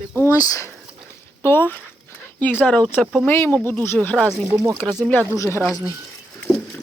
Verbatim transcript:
Ось то. Їх зараз оце помиємо, бо дуже грязний, бо мокра земля дуже грязний.